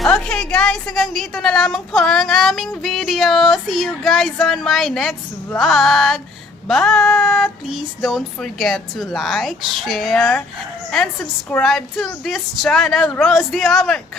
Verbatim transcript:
Okay guys, hanggang dito na lamang po ang aming video. See you guys on my next vlog. But please don't forget to like, share, and subscribe to this channel, Rose D. Omar.